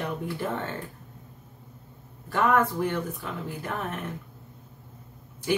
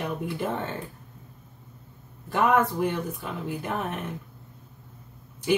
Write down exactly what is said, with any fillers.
shall be done. God's will is going to be done.